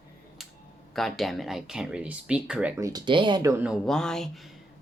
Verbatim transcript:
God damn it, I can't really speak correctly today. I don't know why.